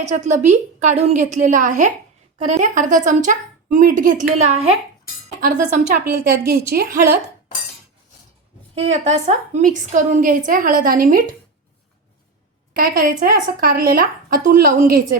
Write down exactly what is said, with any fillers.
याच्यातलं बी काढून घेतलेलं आहे. कारण अर्धा चमचा मीठ घेतलेलं आहे. अर्धा चमचा आपल्याला त्यात घ्यायची आहे हळद. हे आता असं मिक्स करून घ्यायचं आहे हळद आणि मीठ. काय करायचं आहे, असं कारलेला आतून लावून घ्यायचं आहे.